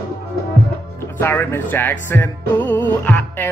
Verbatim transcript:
I'm sorry, Miss Jackson. Ooh, I am.